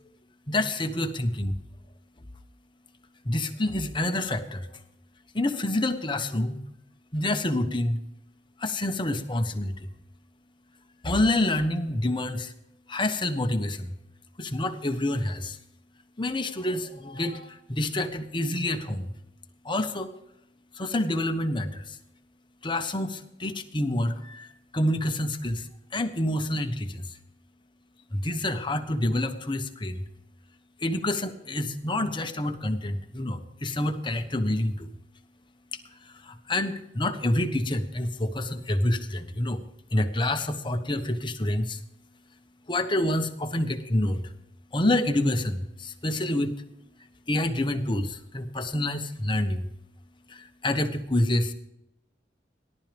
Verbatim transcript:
That's C P U thinking. Discipline is another factor. In a physical classroom, there's a routine, a sense of responsibility. Online learning demands high self motivation, which not everyone has. Many students get distracted easily at home. Also, social development matters. Classrooms teach teamwork, communication skills, and emotional intelligence. These are hard to develop through a screen. Education is not just about content, you know, it's about character building too. And not every teacher can focus on every student, you know. In a class of forty or fifty students, quarter ones often get ignored. Online education, especially with A I driven tools, can personalize learning. Adaptive quizzes,